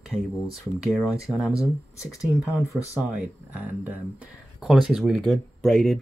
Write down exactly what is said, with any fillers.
cables from Gear I T on Amazon. sixteen pounds for a side, and um, quality is really good, braided,